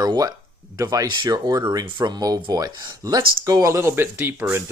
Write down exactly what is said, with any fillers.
or what device you're ordering from Movoy. Let's go a little bit deeper into